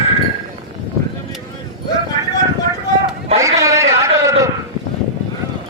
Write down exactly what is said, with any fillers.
పైకి ఆటోలతో